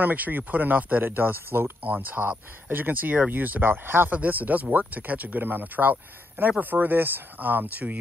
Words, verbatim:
to make sure you put enough that it does float on top. As you can see here, I've used about half of this. It does work to catch a good amount of trout, and I prefer this um, to use